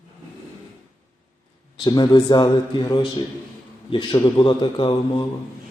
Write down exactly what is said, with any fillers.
Чи ми б взяли ті гроші, якщо би була така умова?